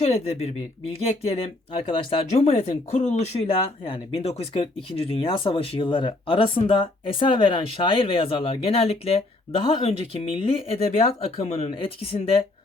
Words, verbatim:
Şöyle de bir, bir bilgi ekleyelim arkadaşlar. Cumhuriyet'in kuruluşuyla yani bin dokuz yüz kırk İkinci Dünya Savaşı yılları arasında eser veren şair ve yazarlar genellikle daha önceki milli edebiyat akımının etkisinde